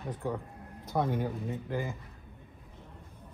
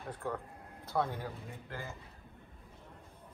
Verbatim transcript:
It's got a tiny little nick there.